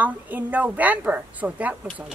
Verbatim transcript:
in November. So that was a